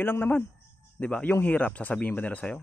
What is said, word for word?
Ilang naman, 'di ba? Yung hirap sasabihin ba nila sa iyo?